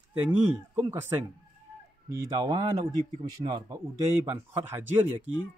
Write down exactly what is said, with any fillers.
tengi kum kaseng ni dawa na udip ti komisioner ba udai ban khot hajar ya ki